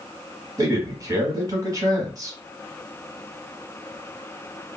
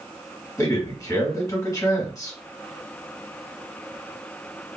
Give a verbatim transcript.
They didn't care, they took a chance.